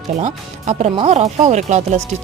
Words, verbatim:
அப்புறமா ரஃபாக ஒரு கிளாத்தில் ஸ்டிச்